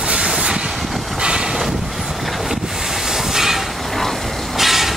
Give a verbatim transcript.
(no speech)